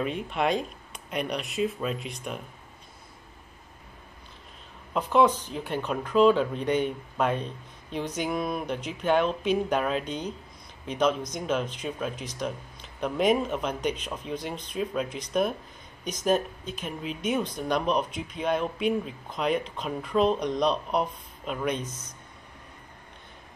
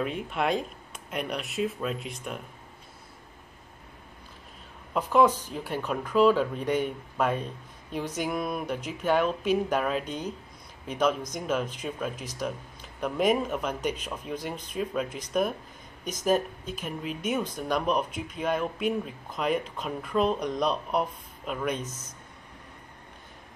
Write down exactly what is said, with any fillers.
Pi and a shift register. Of course, you can control the relay by using the G P I O pin directly without using the shift register. The main advantage of using shift register is that it can reduce the number of G P I O pins required to control a lot of arrays.